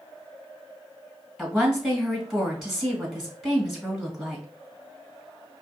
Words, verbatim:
At once they hurried forward to see what this famous road looked like.